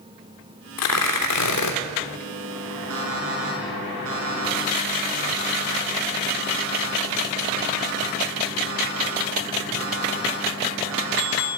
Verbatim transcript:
(no speech)